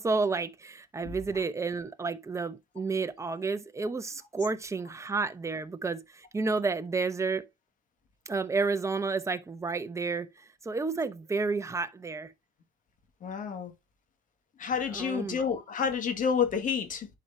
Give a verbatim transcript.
So like I visited in like the mid August. It was scorching hot there because you know that desert, um, Arizona is like right there. So it was like very hot there. Wow. How did you Um, deal how did you deal with the heat?